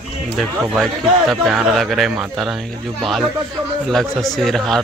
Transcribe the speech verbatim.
देखो भाई कितना प्यारा लग रहा है माता रानी के जो बाल अलग सा शेर हाथ